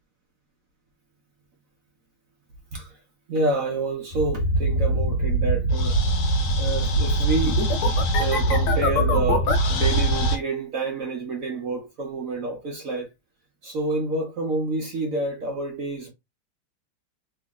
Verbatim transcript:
Yeah, I also think about it that uh, uh, if we uh, compare the daily routine and time management in work from home and office life, so in work from home we see that our days